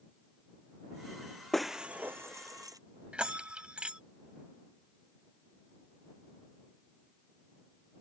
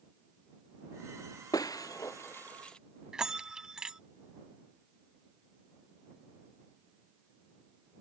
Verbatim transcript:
(no speech)